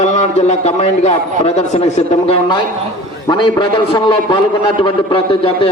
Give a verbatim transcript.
పల్నాడు జిల్లా కంబైన్డ్ గా ప్రదర్శనకు సిద్ధంగా ఉన్నాయి. మన ఈ ప్రదర్శనలో పాల్గొన్నటువంటి ప్రతి జత